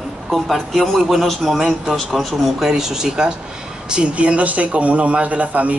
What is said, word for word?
Compartió muy buenos momentos con su mujer y sus hijas, sintiéndose como uno más de la familia.